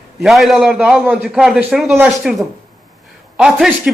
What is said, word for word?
Yaylalarda Almancı kardeşlerimi dolaştırdım. Ateş gibi